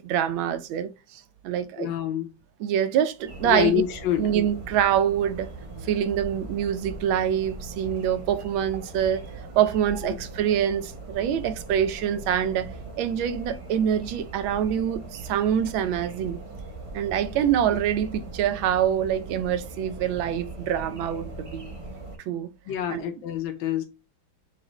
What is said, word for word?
drama as well. Like I, Um, yeah, just the yeah, idea you of being should. in crowd, feeling the music live, seeing the performance, uh, performance experience, right? Expressions and enjoying the energy around you sounds amazing. And I can already picture how like immersive a live drama would be too. Yeah, it And is. It is.